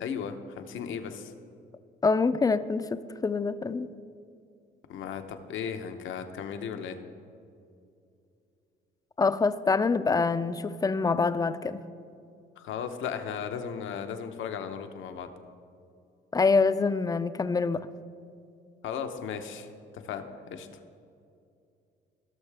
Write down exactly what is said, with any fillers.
ايوه خمسين ايه بس. او ممكن اكون شفت كل ده فعلا. ما طب ايه هنك هتكملي ولا ايه؟ اه خلاص، تعالى نبقى نشوف فيلم مع بعض بعد كده. خلاص لا احنا لازم لازم نتفرج على ناروتو مع بعض. ايوه لازم نكمله بقى. خلاص ماشي اتفقنا قشطة.